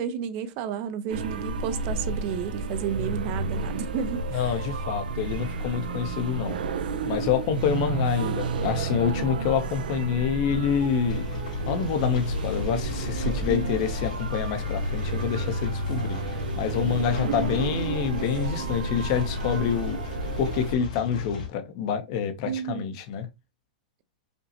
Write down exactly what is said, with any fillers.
vejo ninguém falar, não vejo ninguém postar sobre ele, fazer meme, nada, nada. Não, de fato, ele não ficou muito conhecido não. Mas eu acompanho o mangá ainda. Assim, o último que eu acompanhei, ele... Eu não vou dar muito spoiler, eu se, se, se tiver interesse em acompanhar mais pra frente, eu vou deixar você descobrir. Mas o mangá já tá bem, bem distante, ele já descobre o porquê que ele tá no jogo, pra, é, praticamente, né?